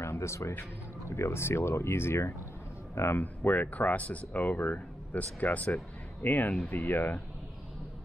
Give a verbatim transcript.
around this way to be able to see a little easier um, where it crosses over this gusset, and the uh,